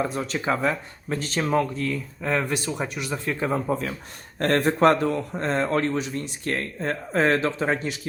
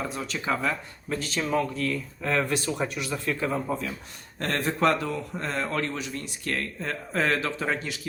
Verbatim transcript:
bardzo ciekawe. Będziecie mogli wysłuchać, już za chwilkę Wam powiem, wykładu Oli Łyżwińskiej, doktor Agnieszki